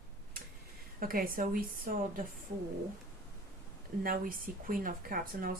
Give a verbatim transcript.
Okay, so we saw the Fool. Now we see Queen of Cups, and also